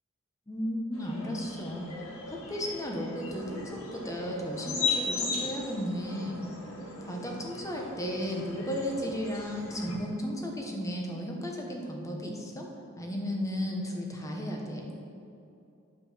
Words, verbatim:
음, 알았어. 햇빛이나 로봇도 평소보다 더 신경 써서 청소해야겠네. 바닥 청소할 때 물걸레질이랑 진공 청소기 중에 더 효과적인 방법이 있어? 아니면은 둘 다 해야 돼?